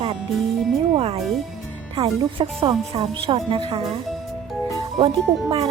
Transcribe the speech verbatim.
ากาศดีไม่ไหวถ่ายรูปสักสองสามช็อตนะคะวันที่ปุ๊กมา